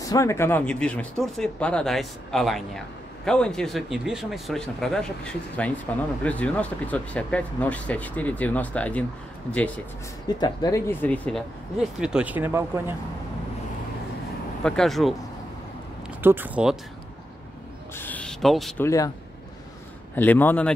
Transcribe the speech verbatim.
С вами канал «Недвижимость в Турции» Paradise Alanya. Кого интересует недвижимость, срочно продажа, пишите, звоните по номеру плюс девяносто пятьсот пятьдесят пять ноль шестьдесят четыре девяносто один десять. Итак, дорогие зрители, здесь цветочки на балконе. Покажу. Тут вход, стол, стулья, лимоны на